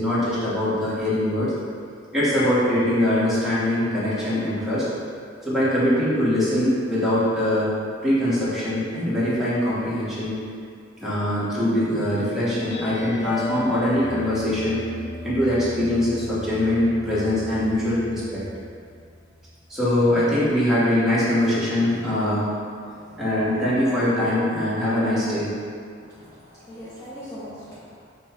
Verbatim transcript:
not just about the hearing words, it's about creating the understanding, connection, and trust. So, by committing to listen without uh, preconception and verifying comprehension uh, through with, uh, reflection, I can transform ordinary conversation into the experiences of genuine presence and mutual respect. So, I think we had a nice conversation, uh, and thank you for your time, and have a nice day. Yes, thank you so much.